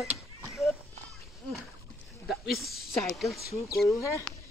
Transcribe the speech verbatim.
Gak bisa cycle su kau ha.